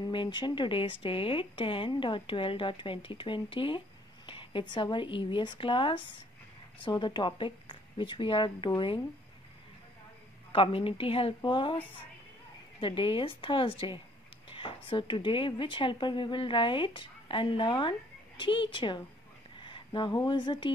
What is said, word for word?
Mention today's date ten twelve twenty twenty. It's our E V S class. So the topic which we are doing, community helpers. The day is Thursday. So today which helper we will write and learn? Teacher. Now who is the teacher?